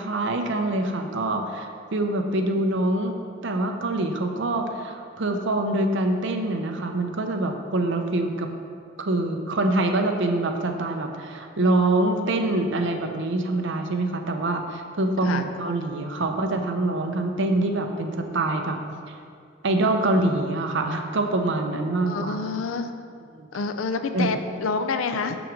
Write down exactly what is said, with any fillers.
คล้ายกันเลยค่ะ ก็ฟีลแบบไปดูน้อง แต่ว่าเกาหลีเขาก็เพอร์ฟอร์มโดยการเต้นอะนะคะ มันก็จะแบบคนละฟีลกับ คือคนไทยก็จะเป็นแบบสไตล์แบบร้องเต้นอะไรแบบนี้ธรรมดาใช่ไหมคะ แต่ว่าเพอร์ฟอร์มของค่ะเกาหลีอะเขาก็จะทั้งร้องทั้งเต้นที่แบบเป็นสไตล์แบบไอดอลเกาหลีอะค่ะก็ประมาณนั้นมากอ๋กว่าค่ะออืมเออเออแล้วพี่แต่แต่ ร้องได้ไหมคะ